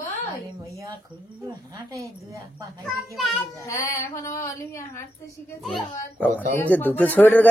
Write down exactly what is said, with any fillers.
দুটো সোয়েটার